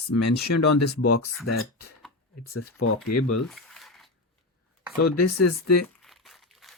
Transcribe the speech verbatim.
mentioned on this box that it's a for cables. So this is the